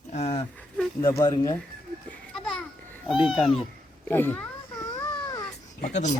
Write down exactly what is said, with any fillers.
இந்த பாருங்க அப்படி காமிங்க காமிங்க பக்கத்தில்